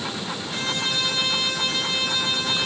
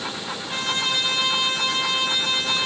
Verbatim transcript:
(no speech)